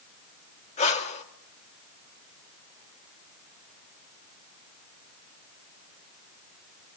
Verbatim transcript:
(no speech)